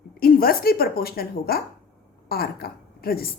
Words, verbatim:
Inversely proportional होगा are का register.